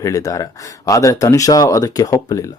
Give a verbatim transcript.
ಹೇಳಿದ್ದಾರೆ. ಆದರೆ ತನುಷಾ ಅದಕ್ಕೆ ಒಪ್ಪಲಿಲ್ಲ.